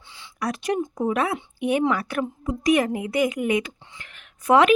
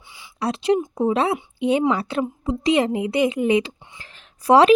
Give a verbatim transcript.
అర్జున్ కూడా ఏమాత్రం బుద్ధి అనేదే లేదు. ఫారిన్